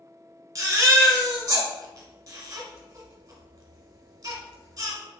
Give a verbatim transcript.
(no speech)